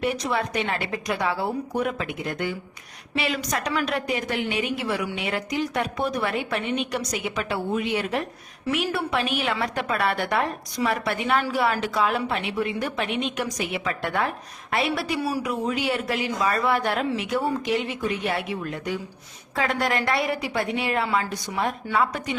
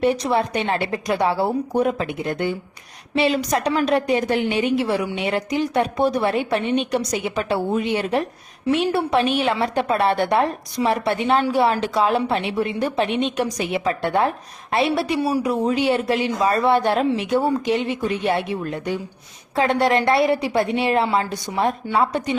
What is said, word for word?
பேச்சுவார்த்தை நடைபெற்றதாகவும் கூறப்படுகிறது. மேலும் சட்டமன்ற தேர்தல் நெருங்கி வரும் நேரத்தில் தற்போது வரை பணிநீக்கம் செய்யப்பட்ட ஊழியர்கள் மீண்டும் பணியில் அமர்த்தப்படாததால் சுமார் பதினான்கு ஆண்டு காலம் பணிபுரிந்து பணிநீக்கம் செய்யப்பட்டதால் ஐம்பத்தி மூன்று ஊழியர்களின் வாழ்வாதாரம் மிகவும் கேள்விக்குறியாகியுள்ளது. கடந்த இரண்டாயிரத்தி பதினேழாம் ஆண்டு சுமார் நாற்பத்தி